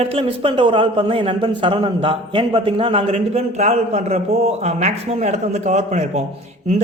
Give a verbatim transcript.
இடத்துல மிஸ் பண்ணுற ஒரு ஆள் பார்த்தா என் நண்பன் சரவணன் தான். ஏன்னு பார்த்தீங்கன்னா நாங்கள் ரெண்டு பேரும் ட்ராவல் பண்ணுறப்போ மேக்ஸிமம் இடத்த வந்து கவர் பண்ணியிருப்போம். இந்த